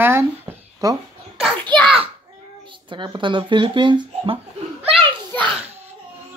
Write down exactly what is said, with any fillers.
And to? Tokyo! Sa capital of Philippines? Ma?